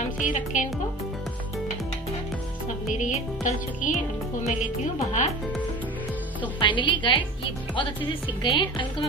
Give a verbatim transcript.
आराम से रखें इनको। सब मेरी ये तल चुकी है, इनको मैं लेती हूँ बाहर। तो फाइनली गाइस ये बहुत अच्छे से सिक गए हैं। अब इनको